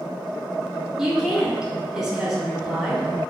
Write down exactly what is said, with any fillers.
You can't, his cousin replied.